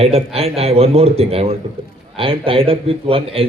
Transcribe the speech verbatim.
Tied up, and I one more thing I want to tell. I am tied up with one L